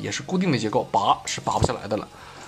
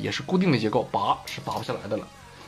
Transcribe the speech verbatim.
也是固定的结构，拔是拔不下来的了。